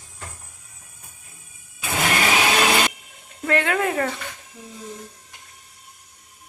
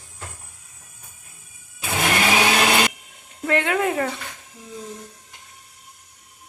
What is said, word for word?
वेगळं वेगळं